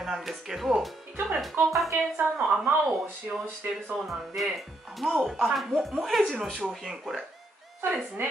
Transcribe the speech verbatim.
なんですけど、一応これ福岡県産のあまおうを使用しているそうなんで、あまおう、あ、はい、ももへじの商品これ。そうですね。